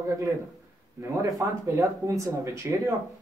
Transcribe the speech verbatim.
ga gleda. Ne more fant peljati punce na večerjo,